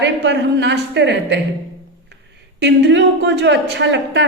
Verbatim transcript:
पर हम नाचते रहते हैं। इंद्रियों को जो अच्छा लगता